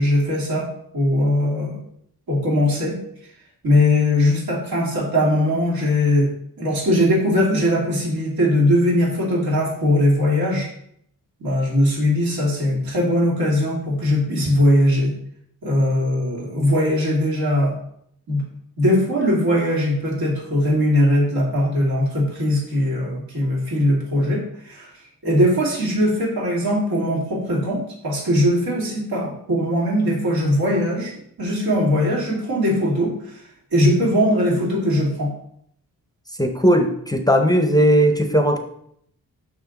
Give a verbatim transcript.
Je fais ça pour, euh, pour commencer. Mais juste après un certain moment, j'ai, lorsque j'ai découvert que j'ai la possibilité de devenir photographe pour les voyages, bah, je me suis dit, ça c'est une très bonne occasion pour que je puisse voyager. Euh, voyager déjà, des fois le voyage il peut être rémunéré de la part de l'entreprise qui, euh, qui me file le projet. Et des fois, si je le fais par exemple pour mon propre compte, parce que je le fais aussi par, pour moi-même, des fois je voyage, je suis en voyage, je prends des photos et je peux vendre les photos que je prends. C'est cool, tu t'amuses et tu fais rentrer